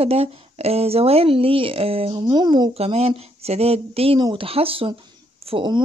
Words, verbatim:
ده زوال لهمومه وكمان سداد دينه وتحسن في أمور